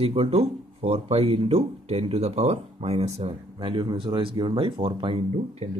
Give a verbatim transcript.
equal to four pi into ten to the power minus seven. Value of mu zero is given by four pi into ten to the